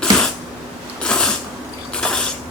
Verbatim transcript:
(no speech)